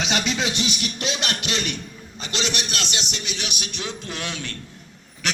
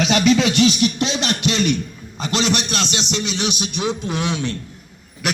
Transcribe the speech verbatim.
Mas a Bíblia diz que todo aquele, agora ele vai trazer a semelhança de outro homem.